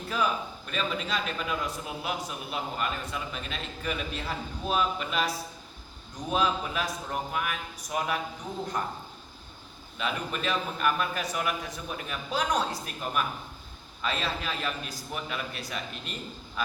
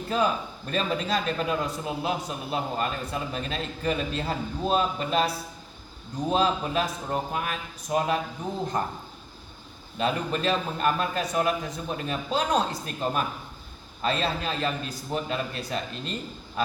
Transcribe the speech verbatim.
Jika beliau mendengar daripada Rasulullah sallallahu alaihi wasallam mengenai kelebihan dua belas rakaat solat duha, lalu beliau mengamalkan solat tersebut dengan penuh istiqamah. Ayahnya yang disebut dalam kisah ini